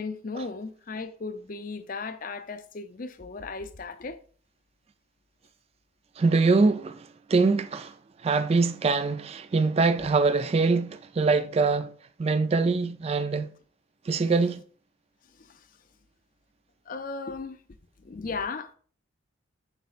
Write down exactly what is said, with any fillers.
Didn't know I could be that artistic before I started. Do you think habits can impact our health like uh, mentally and physically? Um, yeah,